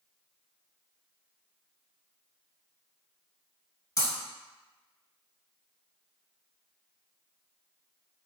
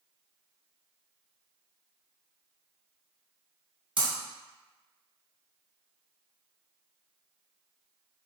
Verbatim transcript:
(no speech)